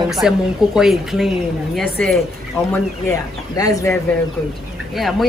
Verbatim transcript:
Say mon coco is clean. Yes, say, oh, yeah, that's very very good. Yeah,